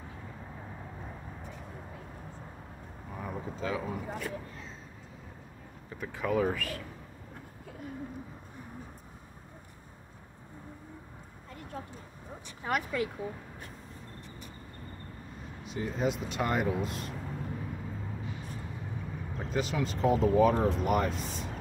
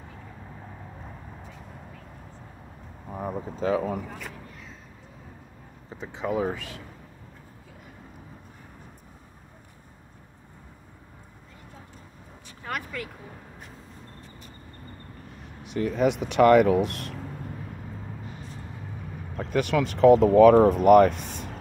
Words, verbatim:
Wow, look at that one. Look at the colors. That one's pretty cool. See, it has the titles. Like this one's called The Water of Life.